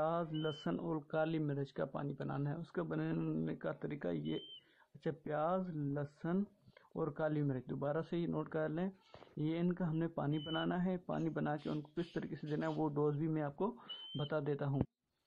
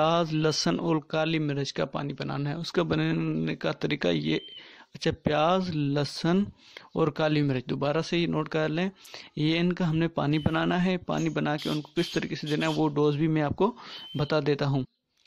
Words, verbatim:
प्याज, लहसुन और काली मिर्च का पानी बनाना है। उसका बनाने का तरीका ये, अच्छा प्याज, लहसुन और काली मिर्च दोबारा से ही नोट कर लें, ये इनका हमने पानी बनाना है। पानी बना के उनको किस तरीके से देना है वो डोज भी मैं आपको बता देता हूँ।